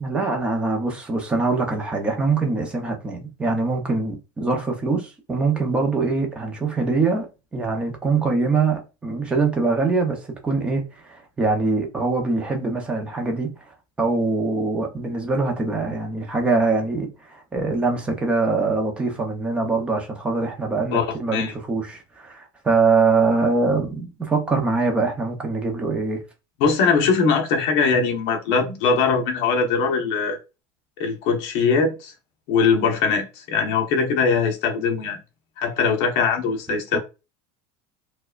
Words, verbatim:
لا، انا انا بص بص انا هقول لك على حاجه. احنا ممكن نقسمها اتنين، يعني ممكن ظرف فلوس، وممكن برضو ايه هنشوف هديه يعني تكون قيمه، مش لازم تبقى غاليه، بس تكون ايه يعني هو بيحب مثلا الحاجه دي، او بالنسبه له هتبقى يعني حاجه يعني آه، لمسه كده لطيفه مننا برضو، عشان خاطر احنا بقالنا كتير خلاص ما ماشي. بنشوفوش. ففكر معايا بقى، احنا ممكن نجيب له ايه؟ بص انا بشوف ان اكتر حاجه يعني ما لا لا ضرر منها ولا ضرار، ال- الكوتشيات والبرفانات. يعني هو كده كده هي- هيستخدمه يعني، حتى لو اتركن عنده بس هيستخدم.